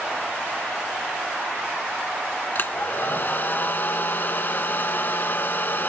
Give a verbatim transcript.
(no speech)